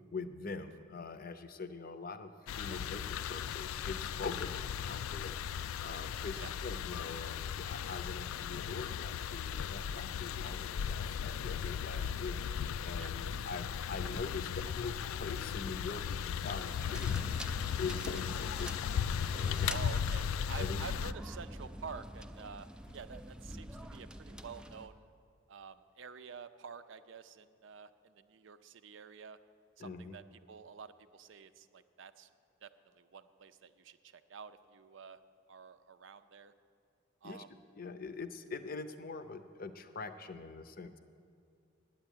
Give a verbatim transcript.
with them. Uh, as you said, you know, a lot of human businesses, it's spoken to them. Uh, Chris, I think, you know, I went up to New York last week, and that's actually one of the guys I did last week. And I, I noticed the whole place in New York is the town is I've, I've heard of Central Park, and uh, yeah, that, that seems to be a pretty well-known um, area, park, I guess, in uh, in the New York City area. Something mm-hmm. that people, a lot of people say it's like that's definitely one place that you should check out if you uh, are around there. Um, yeah, it's it, and it's more of a attraction in the sense